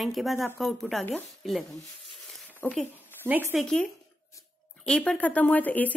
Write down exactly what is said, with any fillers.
Nine के बाद आपका आउटपुट आ गया इलेवन। ओके, नेक्स्ट देखिए, ए पर खत्म हुआ है तो ए से